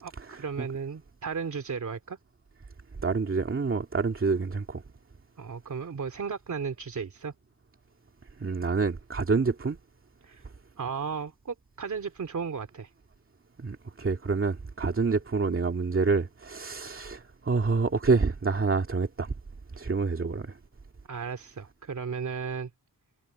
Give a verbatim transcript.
어, 그러면은 다른 주제로 할까? 다른 주제? 음, 뭐 다른 주제도 괜찮고. 어, 그럼 뭐 생각나는 주제 있어? 음, 나는 가전제품? 아, 꼭 가전제품 좋은 것 같아. 음, 오케이. 그러면 가전제품으로 내가 문제를 어, 오케이. 나 하나 정했다. 질문해줘 그러면. 알았어. 그러면은